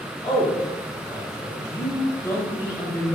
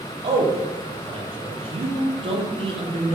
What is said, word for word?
Oh, you don't be under